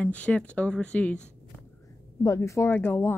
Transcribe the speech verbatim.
and shipped overseas. But before I go on,